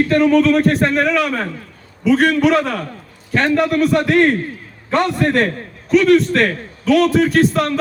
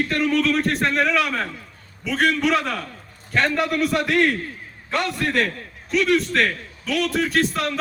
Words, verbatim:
umudunu kesenlere rağmen bugün burada kendi adımıza değil, Gazze'de, Kudüs'te, Doğu Türkistan'da